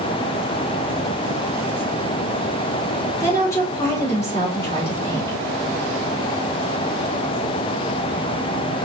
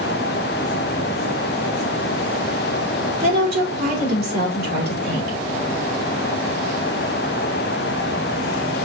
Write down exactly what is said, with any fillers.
Then Ojo quieted himself and tried to think.